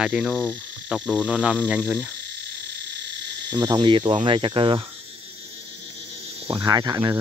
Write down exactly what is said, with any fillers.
thì nó tốc độ nó làm nhanh hơn nhé. Nhưng mà thông nghỉ toán này chắc khoảng hai tháng nữa